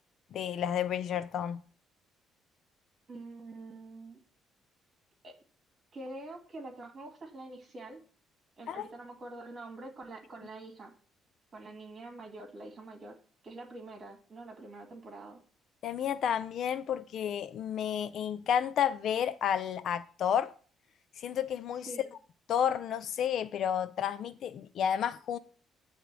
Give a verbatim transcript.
de las de Bridgerton. Mm, eh, creo que la que más me gusta es la inicial, el que ahorita no me acuerdo el nombre, con la, con la hija, con la niña mayor, la hija mayor, que es la primera, ¿no? La primera temporada. La mía también porque me encanta ver al actor. Siento que es muy Sí, seductor, no sé, pero transmite, y además junto